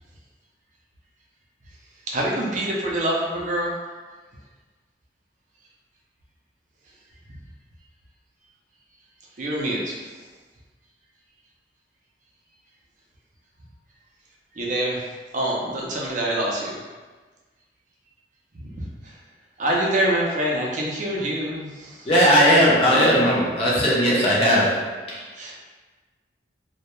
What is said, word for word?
Have you competed for the love of a girl? You're mute. You there? Oh, don't tell me that I lost you. Are you there, my friend? I can hear you. Yeah, I am. I am. I said yes, I have.